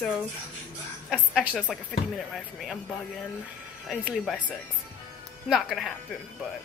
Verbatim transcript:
So, that's, actually that's like a fifty minute ride for me. I'm bugging. I need to leave by six. Not gonna happen, but